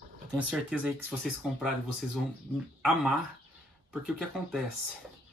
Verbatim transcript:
Eu tenho certeza aí que se vocês comprarem, vocês vão amar, porque o que acontece?